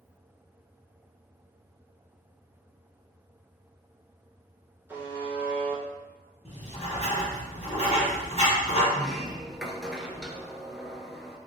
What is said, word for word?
(no speech)